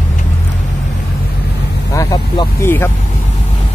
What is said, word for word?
มาครับล็อกกี้ครับ